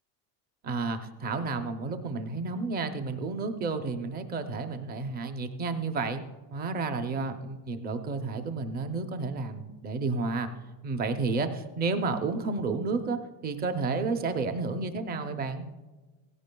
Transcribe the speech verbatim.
À, thảo nào mà mỗi lúc mà mình thấy nóng nha, thì mình uống nước vô thì mình thấy cơ thể mình lại hạ nhiệt nhanh như vậy, hóa ra là do, ưm, nhiệt độ cơ thể của mình á, nước có thể làm để điều hòa. Ừm, vậy thì á, nếu mà uống không đủ nước á, thì cơ thể nó sẽ bị ảnh hưởng như thế nào vậy bạn?